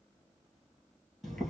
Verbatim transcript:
(no speech)